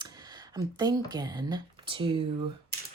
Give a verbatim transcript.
I'm thinking to